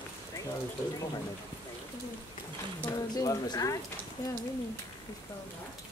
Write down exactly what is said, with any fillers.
Kalau dia, ya ini.